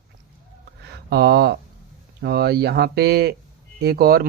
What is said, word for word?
यहाँ पे एक और